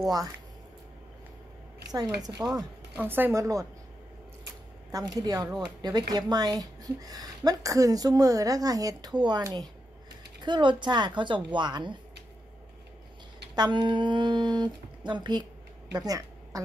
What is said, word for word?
บัวใส่หมดสปอเอาใส่หมดโหลดตำที่เดียวโหลดเดี๋ยวไปเก็บใหม่มันขืนซุมือแล้วค่ะเห็ดทั่วนี่คือรสชาติเขาจะหวานตำน้ำพริกแบบเนี้ย